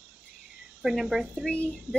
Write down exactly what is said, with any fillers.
For number three,